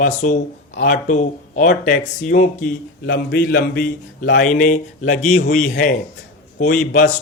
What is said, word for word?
बसों, ऑटो और टैक्सियों की लंबी लंबी लाइनें लगी हुई हैं। कोई बस